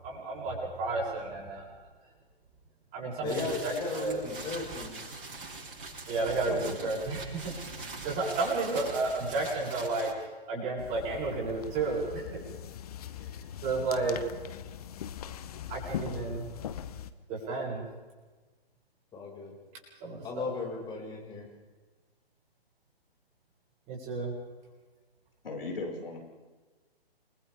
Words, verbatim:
I'm, I'm like a Protestant, and uh, I mean, some people, yeah, they gotta be church. Because some of these uh, objections are like against like Anglicanism too. So it's like I can't even defend. It's all good. I love everybody in here. Me too. Oh, you go for me.